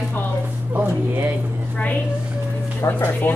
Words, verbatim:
Oh, yeah, yeah. Right? Far Cry four